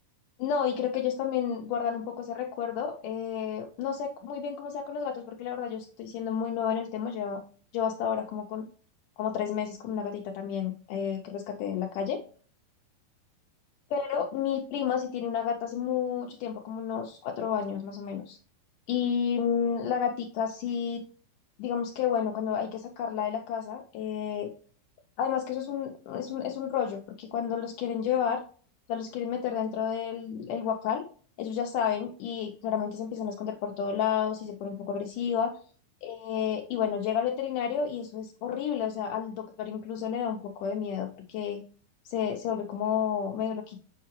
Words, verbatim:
No, y creo que ellos también guardan un poco ese recuerdo. Eh, no sé muy bien cómo sea con los gatos, porque la verdad yo estoy siendo muy nueva en el tema. Yo, yo hasta ahora como con como tres meses con una gatita también eh, que rescaté en la calle. Pero mi prima sí tiene una gata hace mucho tiempo, como unos cuatro años más o menos. Y mm, la gatica sí, digamos que bueno, cuando hay que sacarla de la casa, eh, además que eso es un, es un, es un rollo, porque cuando los quieren llevar, o sea, los quieren meter dentro del el guacal, ellos ya saben y claramente se empiezan a esconder por todos lados y se pone un poco agresiva. Eh, y bueno, llega al veterinario y eso es horrible, o sea, al doctor incluso le da un poco de miedo porque se, se vuelve como medio loquito.